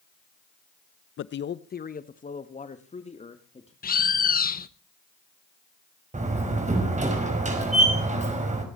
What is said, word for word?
But the old theory of the flow of water through the earth had